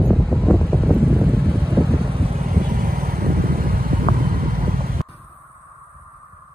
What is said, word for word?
(no speech)